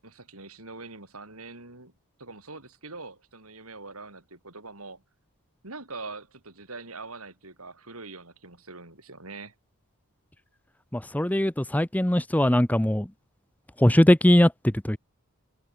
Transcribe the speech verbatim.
まあ、さっきの石の上にもさんねんとかもそうですけど、人の夢を笑うなっていう言葉も、なんかちょっと時代に合わないというか、古いような気もするんですよね。まあ、それで言うと最近の人はなんかもう保守的になってるという